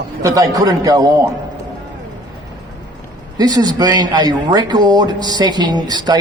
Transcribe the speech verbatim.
that they couldn't go on. This has been a record-setting state